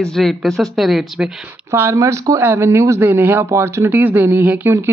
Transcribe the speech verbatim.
Rate पे, सस्ते rates पे। फार्मर्स को एवेन्यूज़ देने हैं, अपॉर्चुनिटीज़ देनी है कि उनकी